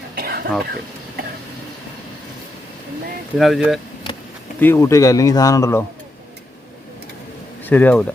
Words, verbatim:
Okay. പിന്നെ അത് തീ കൂട്ടിയേക്കാം, അല്ലെങ്കിൽ സാധനം ഉണ്ടല്ലോ ശരിയാവില്ല.